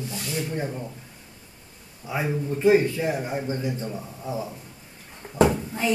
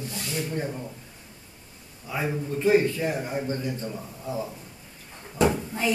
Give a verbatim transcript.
网页不要搞，哎，不对，现在还不认得了啊。